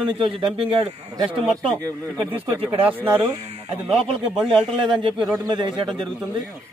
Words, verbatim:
నుంచి వచ్చి dumping yard dust మొత్తం ఇక్కడ తీసుకొచ్చి ఇక్కడ వేస్తున్నారు. అది లోపలికి బళ్ళు వెళ్ళటం లేదని చెప్పి రోడ్డు మీద వేసేయడం జరుగుతుంది.